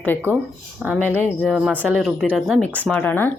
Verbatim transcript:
ಬೇಕು. ಆಮೇಲೆ ಇದು ಮಸಾಲೆ ರುಬ್ಬಿರೋದನ್ನ ಮಿಕ್ಸ್ ಮಾಡೋಣ.